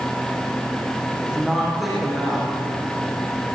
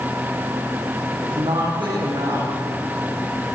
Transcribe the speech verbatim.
Not quickly now.